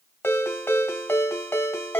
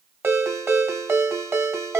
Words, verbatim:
(no speech)